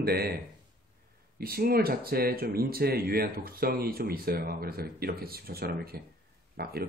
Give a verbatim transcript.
근데 이 식물 자체에 좀 인체에 유해한 독성이 좀 있어요. 그래서 이렇게 지금 저처럼 이렇게 막 이렇게